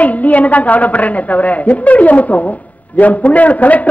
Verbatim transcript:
இல்லையேன்னு தான் கவலைப்படுறேன்னு தவிர. எப்படி அம்சம் என் பிள்ளைகள் கலெக்டர்